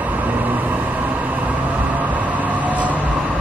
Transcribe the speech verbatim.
(no speech)